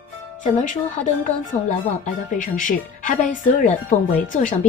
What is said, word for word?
小能说哈登刚从篮网来到费城时，还被所有人奉为座上宾。